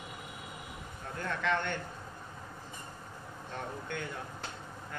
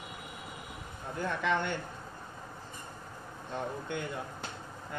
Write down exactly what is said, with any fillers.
Đưa hạ cao lên. Rồi ok rồi.